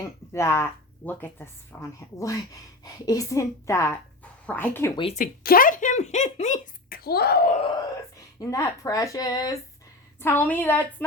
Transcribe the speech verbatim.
Isn't that, look at this on him. Look, isn't that, I can't wait to get him in these clothes. Isn't that precious? Tell me that's not